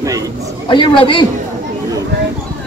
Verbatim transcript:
Are you ready?